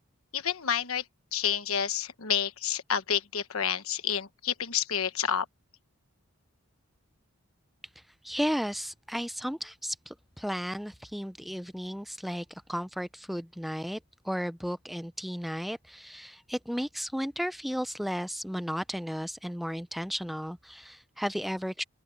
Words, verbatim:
Even minor changes makes a big difference in keeping spirits up. Yes, I sometimes pl- plan themed evenings like a comfort food night or a book and tea night. It makes winter feels less monotonous and more intentional. Have you ever tried